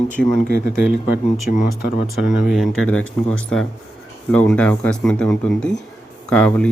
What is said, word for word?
నుంచి మనకైతే తేలికపాటి నుంచి మోస్తరు వర్షాలు అనేవి ఎన్టీఆర్ దక్షిణ కోస్తాలో ఉండే అవకాశం అయితే ఉంటుంది. కావలి